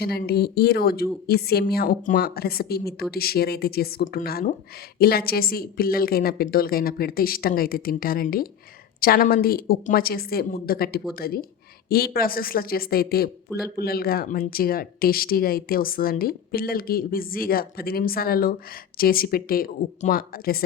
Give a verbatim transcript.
అండి ఈరోజు ఈ సేమియా ఉప్మా రెసిపీ మీతోటి షేర్ అయితే చేసుకుంటున్నాను. ఇలా చేసి పిల్లలకైనా పెద్దోళ్ళకైనా పెడితే ఇష్టంగా అయితే తింటారండి. చాలామంది ఉప్మా చేస్తే ముద్ద కట్టిపోతుంది. ఈ ప్రాసెస్లో చేస్తే అయితే పుల్లలు పుల్లలుగా మంచిగా టేస్టీగా అయితే వస్తుందండి. పిల్లలకి ఈజీగా పది నిమిషాలలో చేసి పెట్టే ఉప్మా రెసిపీ